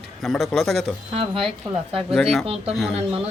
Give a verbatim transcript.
নাম্বারটা খোলা থাকে তো? হ্যাঁ ভাই খোলা থাকবে, যে কোন তো মনের মানুষ